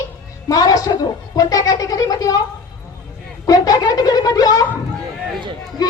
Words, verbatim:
महाराष्ट्र कोणत्या कॅटेगरी मध्ये हो कोणत्या कॅटेगरी मध्ये हो